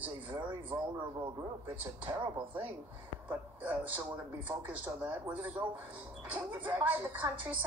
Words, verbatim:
It's a very vulnerable group. It's a terrible thing, but uh, so we're going to be focused on that. We're going to go. Can you divide the country?